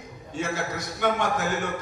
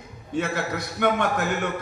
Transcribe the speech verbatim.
ఈ యొక్క కృష్ణమ్మ తల్లిలో